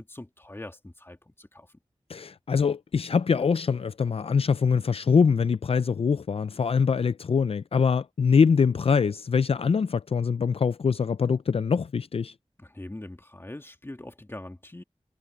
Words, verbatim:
zum teuersten Zeitpunkt zu kaufen? Also, ich habe ja auch schon öfter mal Anschaffungen verschoben, wenn die Preise hoch waren, vor allem bei Elektronik. Aber neben dem Preis, welche anderen Faktoren sind beim Kauf größerer Produkte denn noch wichtig? Neben dem Preis spielt oft die Garantie